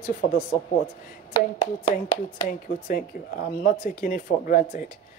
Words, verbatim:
you for the support. Thank you, thank you, thank you, thank you. I'm not taking it for granted.